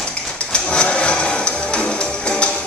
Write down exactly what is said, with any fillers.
(no speech)